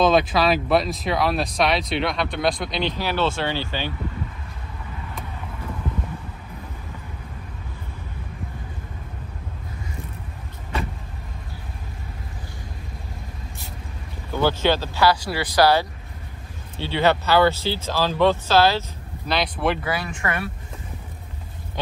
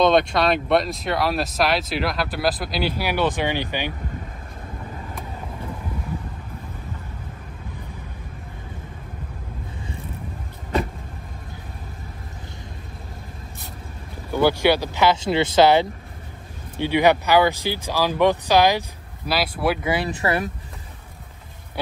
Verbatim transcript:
Electronic buttons here on the side, so you don't have to mess with any handles or anything. Take a look here at the passenger side. You do have power seats on both sides, nice wood grain trim.